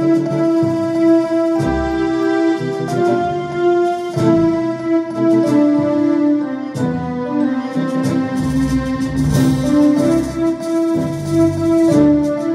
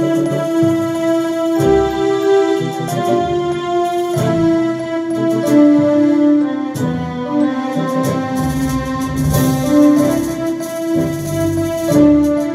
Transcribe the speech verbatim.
(no speech)